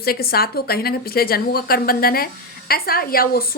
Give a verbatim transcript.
दूसरे के साथ हो, कहीं ना कहीं पिछले जन्मों का कर्म बंधन है ऐसा, या वो